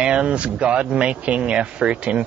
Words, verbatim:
Man's God-making effort in